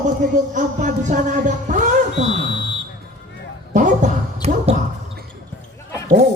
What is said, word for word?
Meskipun empat di sana ada Tata. Tata, siapa? Oh.